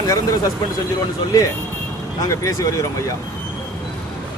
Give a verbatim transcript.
நிரந்தர சஸ்பெண்ட் செஞ்சிருவோம்னு சொல்லி நாங்கள் பேசி வருகிறோம் ஐயா.